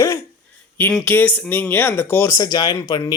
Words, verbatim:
in case நீங்கள் அந்த கோர்ஸை ஜாயின் பண்ணி